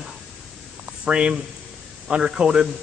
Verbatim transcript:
frame undercoated